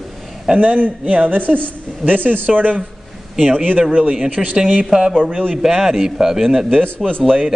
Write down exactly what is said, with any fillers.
And then, you know, this is, this is sort of, you know, either really interesting E P U B or really bad E P U B, in that this was laid